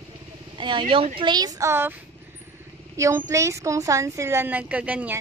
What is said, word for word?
Ano, yung place of, yung place kung saan sila nagkaganyan.